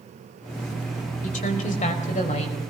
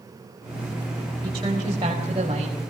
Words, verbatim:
He turned his back to the light.